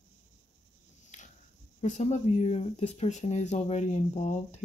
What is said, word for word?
For some of you, this person is already involved